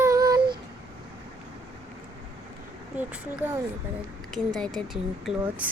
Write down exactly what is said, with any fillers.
బ్యూటిఫుల్గా ఉంది కదా కింద అయితే దీని క్లోత్స్